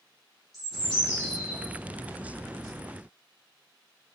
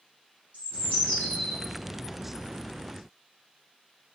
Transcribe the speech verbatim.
(no speech)